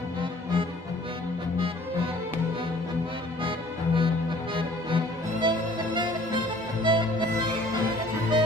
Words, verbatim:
(no speech)